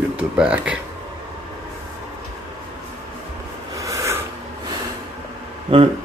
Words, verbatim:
Get the back. All right.